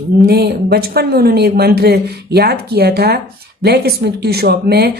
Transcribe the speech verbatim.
ने बचपन में उन्होंने एक मंत्र याद किया था ब्लैक स्मिथ की शॉप में,